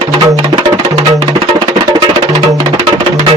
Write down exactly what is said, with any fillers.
(no speech)